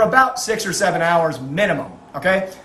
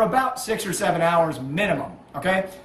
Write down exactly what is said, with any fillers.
About six or seven hours minimum, okay?